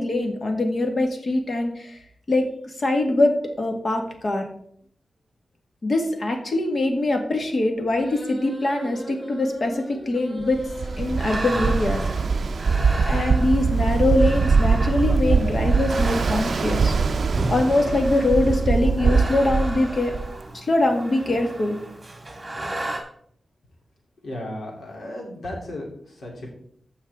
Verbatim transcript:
lane on the nearby street and like side whipped a parked car. This actually made me appreciate why the city planners stick to the specific lane widths in urban areas. And these narrow lanes naturally make drivers more conscious, almost like the road is telling you, slow down, be care- slow down, be careful. Yeah, uh, that's a, such a